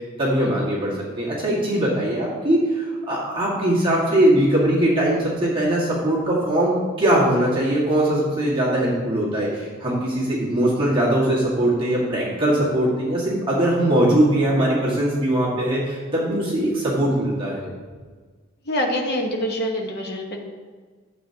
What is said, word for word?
तभी हम आगे बढ़ सकते हैं। अच्छा एक चीज़ बताइए आप कि अ, आपके हिसाब से रिकवरी के टाइम सबसे पहला सपोर्ट का फॉर्म क्या होना चाहिए? कौन-सा सबसे ज़्यादा हेल्पफुल होता है? हम किसी से इमोशनल ज़्यादा उसे सपोर्ट दें या प्रैक्टिकल सपोर्ट दें या सिर्फ़ अगर हम मौजूद भी हैं, हमारी प्रेज़ेंस भी वहाँ पे है, तब भी उसे एक सपोर्ट मिलता है? Yeah, again the individual individual पे